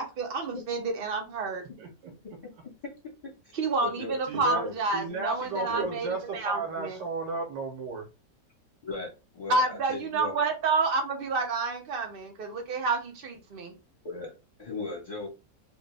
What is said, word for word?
I feel I'm offended and I'm hurt. He won't even she apologize, knowing that I made an announcement. Not showing up no more. Right. Well, I, I you know what, what though? I'm gonna be like, I ain't coming, because look at how he treats me. Well, well, Joe,